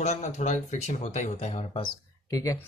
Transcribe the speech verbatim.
थोड़ा ना थोड़ा फ्रिक्शन होता ही होता है हमारे पास, ठीक है।